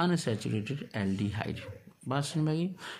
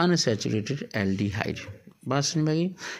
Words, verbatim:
Unsaturated aldehyde. बात समझ में आ गई।